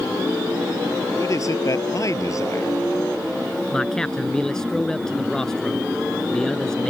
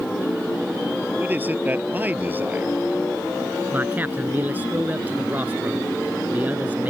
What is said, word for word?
What is it that I desire? My captain merely strode up to the rostrum. The others made